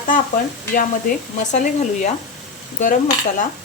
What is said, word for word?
आता आपण यामध्ये मसाले घालूया. गरम मसाला